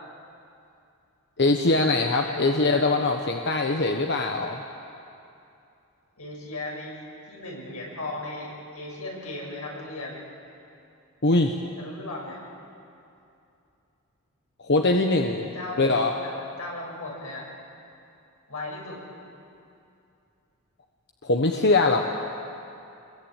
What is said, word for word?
เอเชียไหนครับเอเชียตะวันออกเฉียงใต้เฉยๆหรือเปล่าเอเชียในที่หนึ่งเหรียญทองในเอเชียนเกมเลยครับนักเรียนอุ้ยจะรู้หรือเปล่าเนี่ยโค้ชได้ที่หนึ่งเจ้าเลยเหรอแบบเจ้าละหดเลยอะไวที่สุดผมไม่เชื่อหรอก